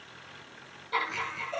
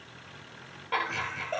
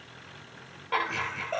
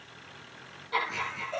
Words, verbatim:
(no speech)